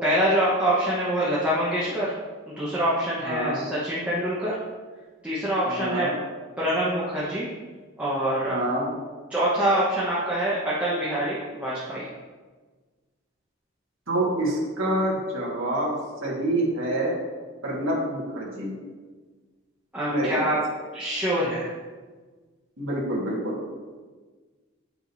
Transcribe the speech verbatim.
पहला जो आपका ऑप्शन है वो है लता मंगेशकर, दूसरा ऑप्शन है हाँ सचिन तेंदुलकर, तीसरा ऑप्शन है हाँ प्रणब मुखर्जी और हाँ। चौथा ऑप्शन आपका है अटल बिहारी वाजपेयी। तो इसका जवाब सही है, प्रणब मुखर्जी। आ, क्या मेरे आप ख्याल से। श्योर है? बिल्कुल बिल्कुल।